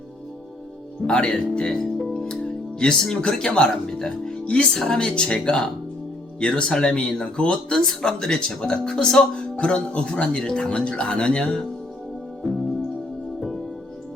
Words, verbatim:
아뢰할 때 예수님은 그렇게 말합니다. 이 사람의 죄가 예루살렘에 있는 그 어떤 사람들의 죄보다 커서 그런 억울한 일을 당한 줄 아느냐?